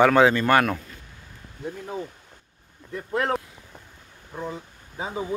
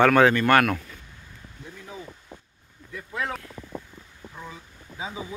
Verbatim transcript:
Palma de mi mano. Después lo dando vueltas.